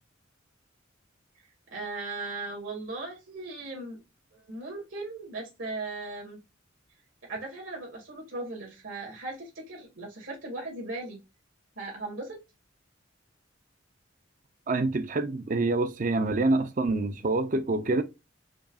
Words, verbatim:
آه والله ممكن، بس آه عادة انا ببقى سولو ترافلر، فهل تفتكر لو سافرت لوحدي بالي ه- هنبسط؟ آه، انت بتحب، هي بص هي مليانه اصلا شواطئ وكده،